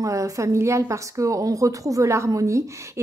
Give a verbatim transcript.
euh, familiale parce qu'on retrouve l'harmonie. Et